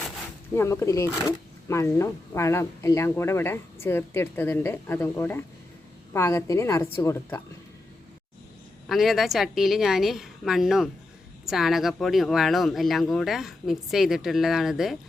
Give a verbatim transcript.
ഇനി നമുക്കിതിലേക്ക് മണ്ണും വളം എല്ലാം കൂടെ ഇവിടെ ചേർത്തെടുത്തതുണ്ട്, അതും കൂടെ പാകത്തിന് നിറച്ച് കൊടുക്കാം. അങ്ങനെ അതാ ചട്ടിയിൽ ഞാൻ മണ്ണും ചാണകപ്പൊടിയും വളവും എല്ലാം കൂടെ മിക്സ് ചെയ്തിട്ടുള്ളതാണിത്.